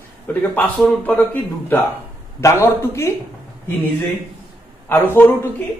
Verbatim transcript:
গতিকে পাঁচৰ উৎপাদক কি দুটা, ডাঙৰটো কি সি নিজে আৰু সৰুটো কি